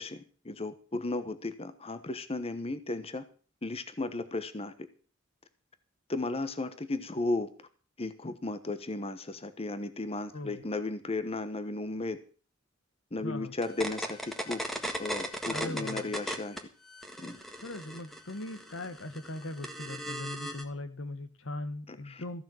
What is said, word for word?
ही झोप पूर्ण होते का? हा प्रश्न नेहमी त्यांच्या लिस्टमधला प्रश्न आहे. तर मला असं वाटतं, की झोप ही खूप महत्त्वाची आहे माणसासाठी आणि ती माणसाला एक हं. नवीन प्रेरणा, नवीन उमेद, नवीन हां. विचार देण्यासाठी खूप अ, पुढे बरोबर. नेणारी अशी आहे. हं. खरंच मग तुम्ही काय अशा काय-काय गोष्टी करता, ज्याने की तुम्हाला एकदम अशी छान एकदम